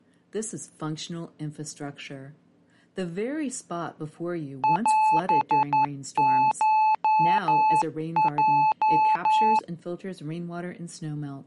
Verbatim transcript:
This is functional infrastructure. The very spot before you once flooded during rainstorms. Now, as a rain garden, it captures and filters rainwater and snowmelt.